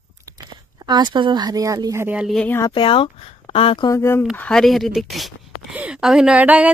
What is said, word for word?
आसपास हरियाली हरियाली है। यहाँ पे आओ, आंखों एकदम हरी हरी दिखती। अभी नोएडा